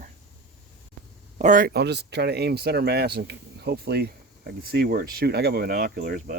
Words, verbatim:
All right, I'll just try to aim center mass and hopefully I can see where it's shooting. I got my binoculars, but